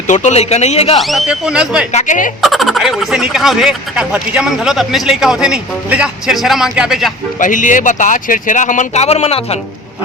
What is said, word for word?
तो तो लड़का नहीं है का को नस भाई का के अरे वैसे नहीं कहा रे का भतीजा मन घलो अपने से लड़का होते नहीं ले जा छेरछेरा मांग के आबे जा पहले बता छेरछेरा हमन काबर मना थन